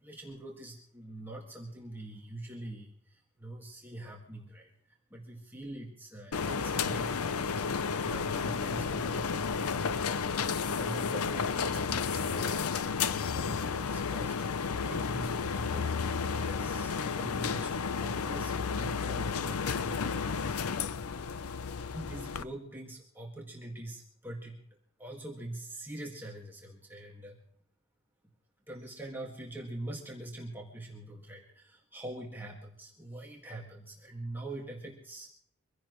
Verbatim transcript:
Population growth is not something we usually you know see happening, right? But we feel it's uh, it's happening. This growth brings opportunities, but it also brings serious challenges, I would say. And uh, to understand our future, we must understand population growth, right? How it happens, why it happens, and how it affects